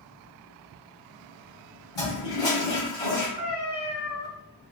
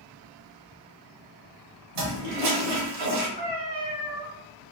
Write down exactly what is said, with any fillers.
(no speech)